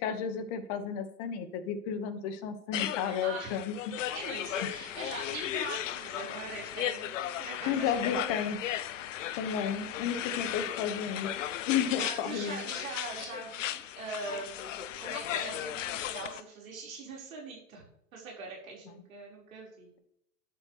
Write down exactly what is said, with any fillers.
que às vezes até fazem na sanita, tipo que os donos deixam a sanita aberta. Mas já vi quem também, eu não sei como é que eles fazem isso. Fazer xixi na sanita, mas agora queijo nunca, nunca vi.